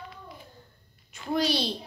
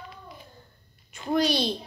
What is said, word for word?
Tree.